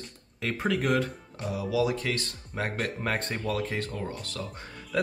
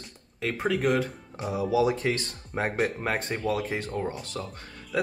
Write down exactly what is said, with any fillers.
a pretty good uh, wallet case, Mag MagSafe wallet case overall. So